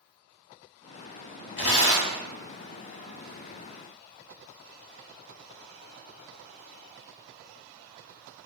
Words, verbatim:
(no speech)